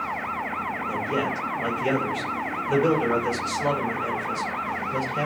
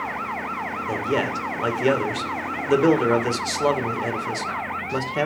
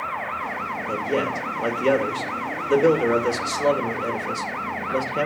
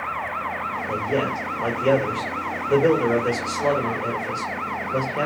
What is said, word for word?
And yet, like the others, the builder of this slovenly edifice must have